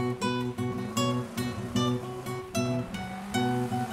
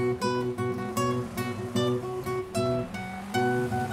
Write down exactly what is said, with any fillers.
(no speech)